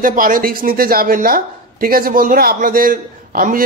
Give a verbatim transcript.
পারে, রিস্ক নিতে যাবেন না। ঠিক আছে বন্ধুরা, আপনাদের আমি